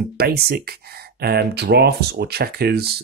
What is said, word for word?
basic um, drafts or checkers